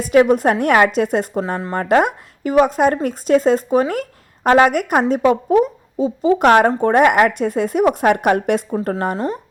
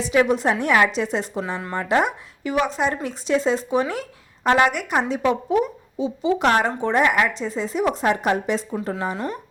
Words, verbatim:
Vegetables అన్నీ add చేసేసుకున్నాను అనమాట. ఇవి ఒకసారి మిక్స్ చేసేసుకొని అలాగే కందిపప్పు, ఉప్పు, కారం కూడా యాడ్ చేసేసి ఒకసారి కలిపేసుకుంటున్నాను.